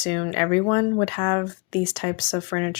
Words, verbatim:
Soon everyone would have these types of furniture